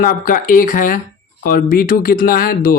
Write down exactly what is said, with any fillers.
आपका एक है और बी टू कितना है दो।